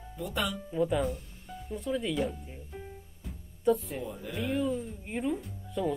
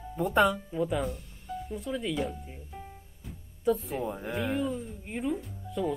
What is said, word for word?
ボタンボタンもうそれでいいやんっていう。だって理由いる？そも